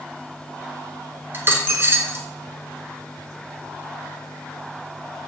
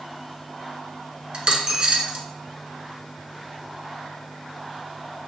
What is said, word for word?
(no speech)